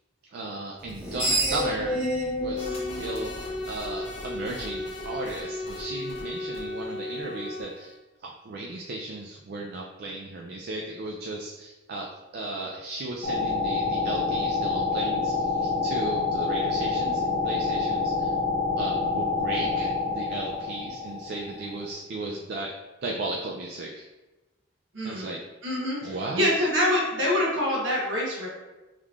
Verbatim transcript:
uh, in Donna Summer was still uh, emerging artist, and she mentioned in one of the interviews that uh, radio stations were not playing her music. It was just uh, uh, she was sending the, the L Ps, the long planes, to to the radio stations, and play stations uh, would break the L Ps and say that it was it was di- diabolical music. I was Mm. like, Mhm. what? Yeah, because that would they would have called that race